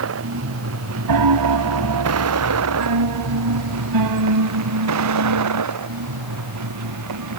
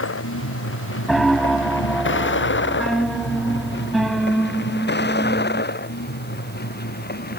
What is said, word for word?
(no speech)